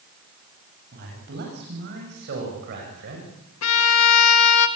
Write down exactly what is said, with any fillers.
Why, bless my soul, cried Fred.